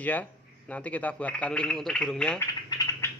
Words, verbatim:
Ya, nanti kita buatkan link untuk burungnya.